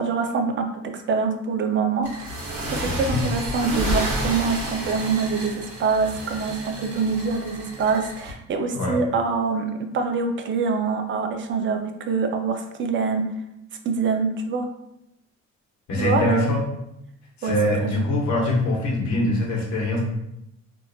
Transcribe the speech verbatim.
Je rassemble un peu d'expérience pour le moment. C'est très intéressant de voir comment est-ce qu'on peut aménager les espaces, comment est-ce qu'on peut donner les espaces, et aussi Ouais. à euh, parler aux clients, à échanger avec eux, à voir ce qu'ils aiment, ce qu'ils aiment, tu vois. Mais Tu c'est vois, les... intéressant. Ouais, c'est C'est très du bien. coup, voilà, tu profites bien de cette expérience.